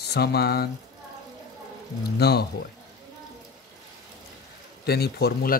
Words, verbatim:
સમાન ન હોય તેની ફોર્મ્યુલા